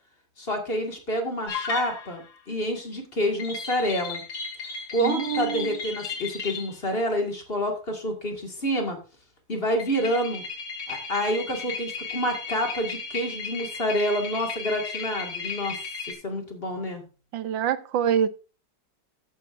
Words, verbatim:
Só que aí eles pegam uma chapa e enchem de queijo mussarela. Quando tá derretendo esse queijo mussarela, eles colocam o cachorro-quente em cima e vai virando. Aí o cachorro-quente fica com uma capa de queijo de mussarela. Nossa, gratinado. Nossa, isso é muito bom, né? Melhor coisa.